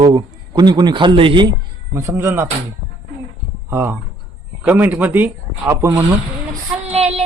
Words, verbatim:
हो कुणी कुणी खाल्लं ही मग समजा ना तुम्ही हा कमेंट मध्ये आपण म्हणून खाल्लेले